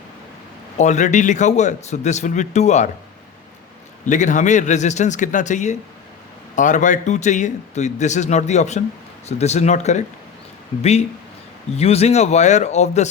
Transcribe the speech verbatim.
Already लिखा हुआ है, so this will be to are, लेकिन हमें रेजिस्टेंस कितना चाहिए, आर बाय टू चाहिए, तो this is not the option, so this is not correct. B, using a wire of the